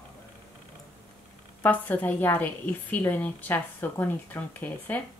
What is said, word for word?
Posso tagliare il filo in eccesso con il tronchese.